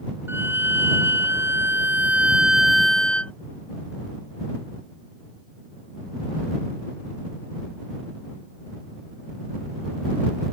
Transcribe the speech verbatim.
(no speech)